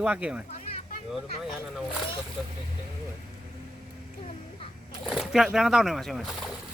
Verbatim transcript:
Wake Mas. Ya lumayan ana wong gede-gede. Pirang tahun ya Mas ya Mas?